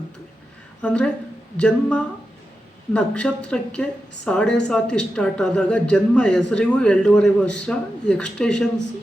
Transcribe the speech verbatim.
ಅಂತೀವಿ. ಅಂದರೆ ಜನ್ಮ ನಕ್ಷತ್ರಕ್ಕೆ ಸಾಡೆ ಸಾತಿ ಸ್ಟಾರ್ಟ್ ಆದಾಗ ಜನ್ಮ ಹೆಸರಿಗೂ ಎರಡೂವರೆ ವರ್ಷ ಎಕ್ಸ್ಟೇಷನ್ಸ್